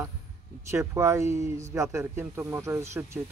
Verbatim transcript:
ciepła i z wiaterkiem to może szybciej